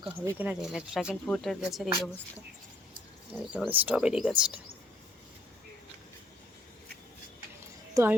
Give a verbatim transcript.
হবে কিনা জানি না। ড্রাগন ফ্রুটের গাছের এই অবস্থা। এটা হলো স্ট্রবেরি গাছটা। তো আমি